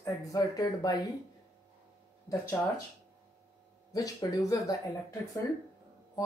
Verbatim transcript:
exerted by the charge which produces the electric field